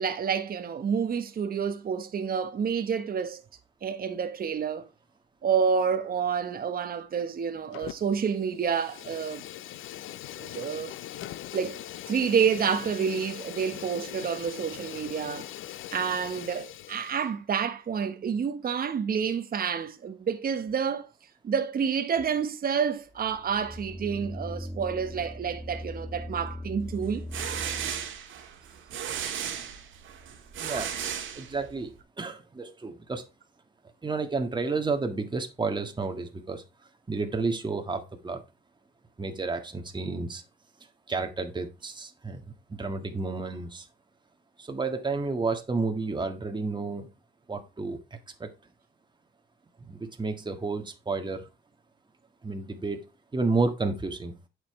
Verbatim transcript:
like, like you know movie studios posting a major twist i- in the trailer, or on uh, one of those you know uh, social media, uh, uh, like three days after release they'll post it on the social media. And a- at that point you can't blame fans, because the the creator themselves are, are treating uh, spoilers like like that, you know that marketing tool. Yeah, exactly. That's true because you know like and trailers are the biggest spoilers nowadays because they literally show half the plot, major action scenes, character deaths, and dramatic moments. So by the time you watch the movie, you already know what to expect, which makes the whole spoiler, I mean, debate even more confusing.